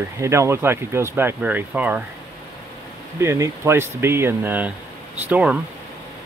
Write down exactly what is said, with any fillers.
It don't look like it goes back very far. It'd be a neat place to be in a storm.